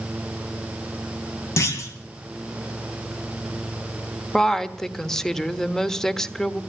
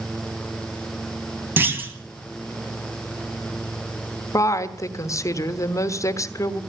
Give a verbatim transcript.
Pride they consider the most execrable